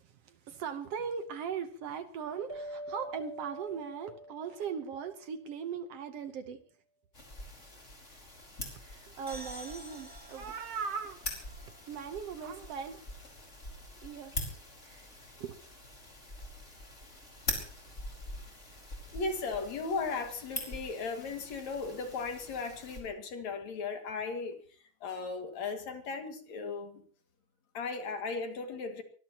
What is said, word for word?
Something I reflect on how empowerment also involves reclaiming identity. Uh, many, wom- uh, many women spend years. Yes, sir. You are absolutely uh, means you know the points you actually mentioned earlier. I uh, uh, sometimes uh, I, I I totally agree.